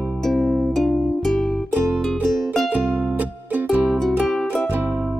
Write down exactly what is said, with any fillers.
(no speech)